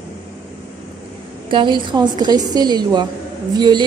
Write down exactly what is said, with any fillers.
Car il transgressait les lois, violait